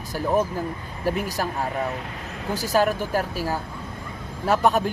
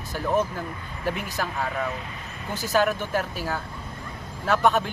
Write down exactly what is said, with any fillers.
sa loob ng labing isang araw. Kung si Sara Duterte nga, napakabilis